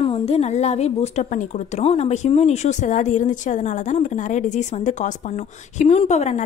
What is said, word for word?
வந்து நல்லாவே பூஸ்டப் பண்ணி கொடுத்துரும். நம்ம ஹிம்யூன் இஷ்யூஸ் ஏதாவது இருந்துச்சு அதனால தான் நமக்கு நிறைய டிசீஸ் வந்து காஸ் பண்ணும். ஹிம்யூன் பவரை